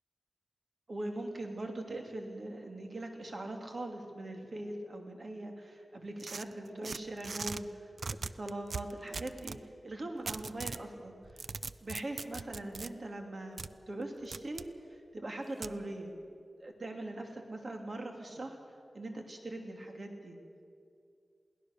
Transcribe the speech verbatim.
وممكن برضه تقفل إن ييجي لك إشعارات خالص من الفيس أو من أي أبليكيشنات من بتوع الشرا، اتصالات، الحاجات دي، الغيهم من على الموبايل أصلًا، بحيث مثلًا إن أنت لمّا تعوز تشتري تبقى حاجة ضرورية، تعمل لنفْسك مثلًا مرّة في الشهر إن أنت تشتري من الحاجات دي.